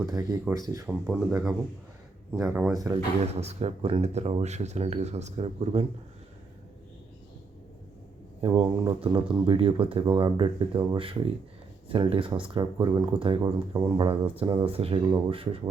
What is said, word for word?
কোথায় কী করছি সম্পূর্ণ দেখাবো। যারা আমার চ্যানেলটিকে সাবস্ক্রাইব করেনি তারা অবশ্যই চ্যানেলটিকে সাবস্ক্রাইব করবেন এবং নতুন নতুন ভিডিও পেতে এবং আপডেট পেতে অবশ্যই চ্যানেলটিকে সাবস্ক্রাইব করবেন। কোথায় কেমন ভাড়া যাচ্ছে না যাচ্ছে সেগুলো অবশ্যই